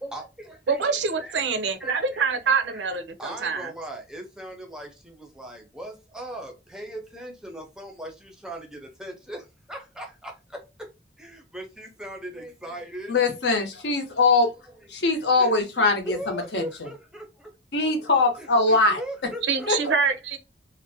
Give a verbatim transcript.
But what she was saying then, because I be kind of talking to Melody sometimes. I ain't gonna lie. It sounded like she was like, what's up? Pay attention or something, like she was trying to get attention. But she sounded excited. Listen, she's all she's always trying to get some attention. She talks a lot. She she heard she